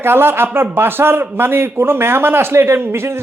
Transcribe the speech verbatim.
colour আপনার বাসার মানে কোনো মেহমান আসলে এটা মেশিন